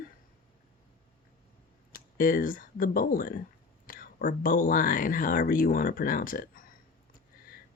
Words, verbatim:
is the bolin, or bowline, however you want to pronounce it.